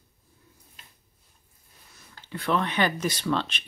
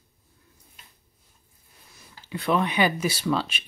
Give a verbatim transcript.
If I had this much